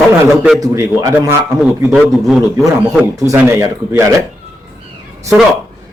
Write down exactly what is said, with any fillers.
ဘောင်းလာလောက်တဲ့သူတွေကိုအဓမ္မအမှုကိုပြုတော်သူတို့လို့ပြောတာမဟုတ်ဘူးထူးဆန်းတဲ့အရာတစ်ခုပြရတယ်ဆိုတော့